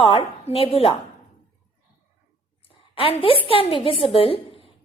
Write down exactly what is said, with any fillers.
called nebula. And this can be visible